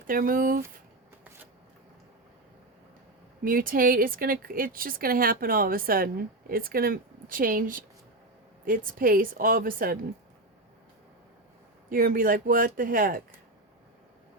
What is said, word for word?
their move. Mutate. It's gonna. It's just gonna happen all of a sudden. It's gonna change its pace all of a sudden. You're gonna be like, what the heck?